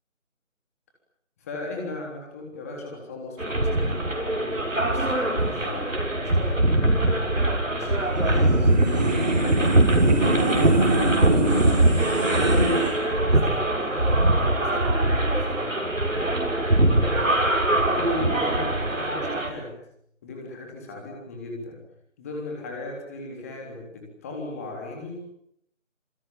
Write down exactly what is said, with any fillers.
فإحنا محتاج يا باشا نخلّص وننزل ونبدأ نشتغل في نشتغل كلّنا كده نساعد بعض نساعد بعض ونساعد بعض ونساعد بعض فأنا دي من الحاجات ودي من الحاجات اللي ساعدتني جدًا، ضمن الحاجات اللي كانت بتطلّع عيني